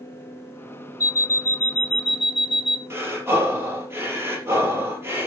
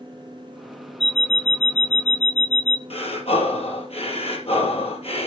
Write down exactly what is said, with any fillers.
(no speech)